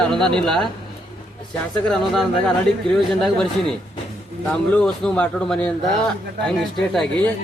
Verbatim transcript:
ಅನುದಾನ ಇಲ್ಲ. ಶಾಸಕರ ಅನುದಾನದಾಗ ಆಲ್ರೆಡಿ ಕ್ರಿಯೋಜನದಾಗ ಬರ್ಸೀನಿ. ತಾಂಬ್ಲು ಹೊಸನು ಮಾತಾಡೋ ಮನೆ ಅಂತ ಹಂಗೆ ಸ್ಟೇಟ್ ಆಗಿ